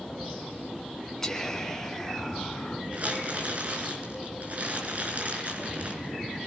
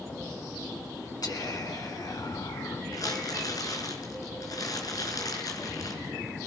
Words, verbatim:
Damn.